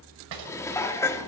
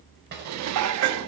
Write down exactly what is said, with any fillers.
(no speech)